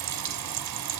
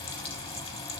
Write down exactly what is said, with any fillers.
(no speech)